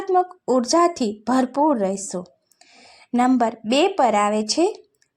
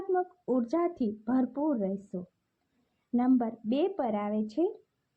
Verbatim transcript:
સકારાત્મક ઉર્જાથી ભરપૂર રહેશો। નંબર બે પર આવે છે